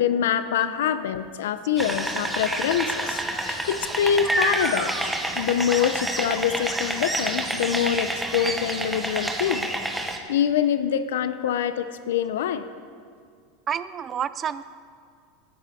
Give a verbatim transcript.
We map our habits, our fears, our preferences. It's pretty paradox. The more secure the system becomes, the more exposed the individual feels, even if they can't quite explain why. And what's un-